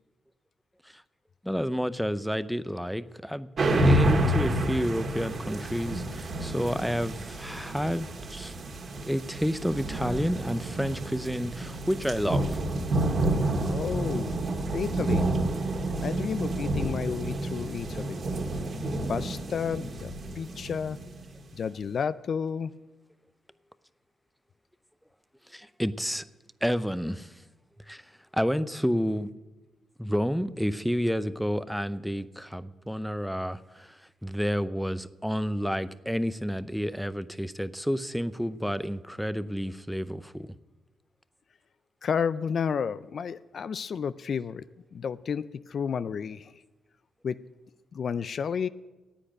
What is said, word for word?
Not as much as I did like. I've been to a few European countries, so I have had a taste of Italian and French cuisine, which I love. Oh, Italy. I dream of eating my way through Italy. The pasta, the pizza, the gelato. It's heaven. I went to Rome a few years ago, and the carbonara there was unlike anything I'd e- ever tasted. So simple but incredibly flavorful. Carbonara, my absolute favorite, the authentic Roman way, with guanciale.